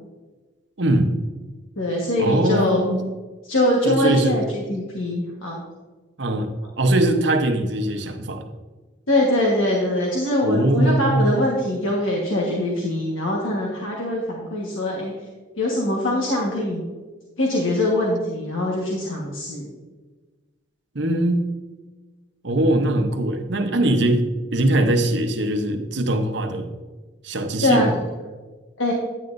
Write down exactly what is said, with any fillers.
嗯，对，所以就哦，就就会 所以是 Chat G P T 啊。嗯，哦，所以是他给你这些想法的。对对对对对，就是我我就把我的哦，问题丢给 ChatGPT，然后他呢，他就会反馈说，哎，有什么方向可以可以解决这个问题，然后就去尝试。嗯，哦，那很酷诶。那那你已经已经开始在写一些就是自动化的小机对啊，器人了吗？哎